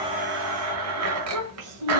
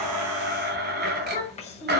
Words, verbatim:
Come here.